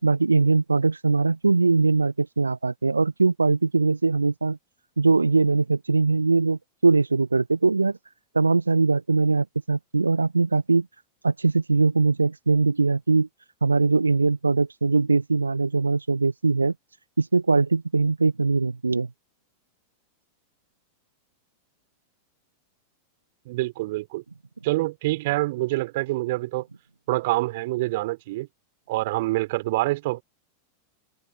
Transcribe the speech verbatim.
बाकी Indian products हमारा क्यों नहीं इंडियन मार्केट्स में आ पाते हैं, और क्यों क्वालिटी की वजह से हमेशा जो ये मैन्युफैक्चरिंग है ये लोग क्यों नहीं शुरू करते। तो यार तमाम सारी बातें मैंने आपके साथ की, और आपने काफी अच्छे से चीजों को मुझे एक्सप्लेन भी किया कि हमारे जो इंडियन प्रोडक्ट्स हैं, जो देसी माल है, जो हमारा स्वदेशी है, इसमें क्वालिटी की कहीं ना कहीं कमी रहती है। बिल्कुल बिल्कुल। चलो ठीक है, मुझे लगता है कि मुझे अभी तो थोड़ा काम है, मुझे जाना चाहिए। और हम मिलकर दोबारा इस टॉपिक